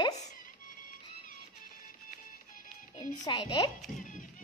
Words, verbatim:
this inside it.